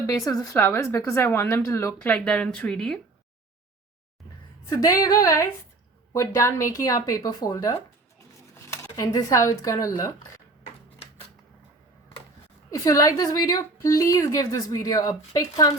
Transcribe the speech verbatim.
the base of the flowers because I want them to look like they're in three D. So there you go, guys. We're done making our paper folder. And this is how it's gonna look. If you like this video, please give this video a big thumbs